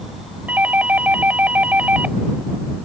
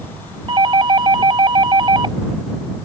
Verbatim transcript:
(no speech)